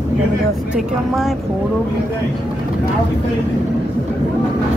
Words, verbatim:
I'm gonna go stick on my portal.